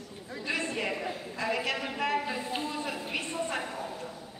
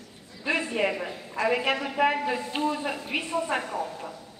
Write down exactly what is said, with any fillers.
Deuxième, avec un total de douze mille huit cent cinquante.